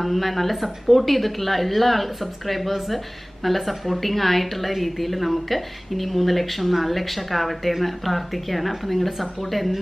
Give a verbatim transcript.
നല്ല സപ്പോർട്ട് ചെയ്തിട്ടുള്ള എല്ലാ സബ്സ്ക്രൈബേഴ്സ് നല്ല സപ്പോർട്ടിങ് ആയിട്ടുള്ള രീതിയിൽ നമുക്ക് ഇനി മൂന്ന് ലക്ഷം നാല് ലക്ഷം ഒക്കെ ആവട്ടെ എന്ന് പ്രാർത്ഥിക്കുകയാണ്. അപ്പോൾ നിങ്ങളുടെ സപ്പോർട്ട്